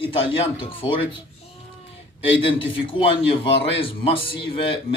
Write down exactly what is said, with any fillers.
italian të këforit e identifikuan një varrezë masive me